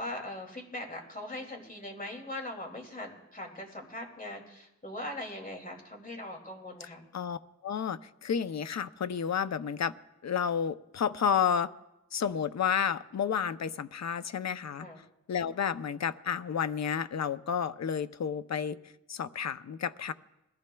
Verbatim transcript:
ว่า เอ่อ ฟีดแบ็กอะ เขาให้ทันทีเลยไหมว่า เราอะไม่ฉาน ผ่านการสัมภาษณ์งาน หรือว่าอะไรยังไงคะ ทำให้เราอะกังวลน่ะค่ะ? อ๋อ คืออย่างงี้ค่ะ พอดีว่าแบบเหมือนกับเรา พอ พอสมมุติว่า เมื่อวานไปสัมภาษณ์ ใช่ไหมคะ ค่ะ แล้วแบบเหมือนกับ อะ วันเนี้ยเราก็เลยโทรไปสอบถามกับทาง